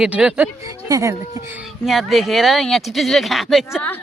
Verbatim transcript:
यहाँ देखेर यहाँ छिटो छिटो खाँदैछ।